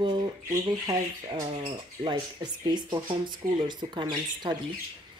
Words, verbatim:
Well, we will have uh, like a space for homeschoolers to come and study